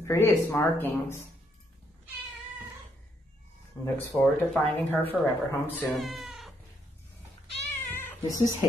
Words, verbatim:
Prettiest markings. And looks forward to finding her forever home soon. This is Haley.